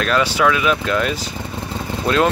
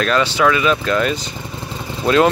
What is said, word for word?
I gotta start it up, guys. What do you want?